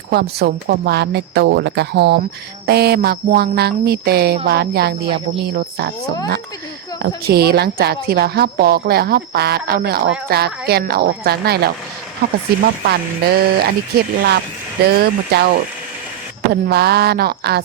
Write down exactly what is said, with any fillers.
ความสมความหวานในโตแล้วก็หอมแต่หมักม่วงนังมีแต่หวานอย่างเดียวบ่มีรสชาติสมนะโอเคหลังจากที่ว่าเฮาปอกแล้วเฮาปาดเอาเนื้อออกจากแก่นเอาออกจากในแล้วเฮาก็สิมาปั่นเด้ออันนี้เคล็ดลับเด้อหมู่เจ้าเพิ่นว่าเนาะอา